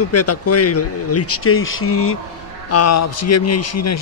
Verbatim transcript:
Je takový ličtější a příjemnější než